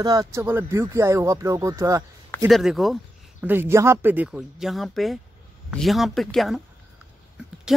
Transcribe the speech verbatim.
ज़्यादा अच्छा वाला व्यू क्या है वो आप लोगों को थोड़ा इधर देखो, मतलब यहाँ पे देखो, यहाँ पे यहाँ पे क्या ना